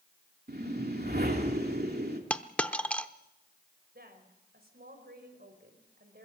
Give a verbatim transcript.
Then, a small grating opened, and there